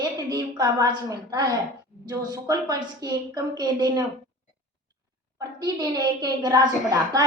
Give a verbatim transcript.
एक दीप का वास मिलता है, जो शुक्ल पक्ष के एकम के दिन प्रतिदिन एक एक ग्रास बढ़ाता है।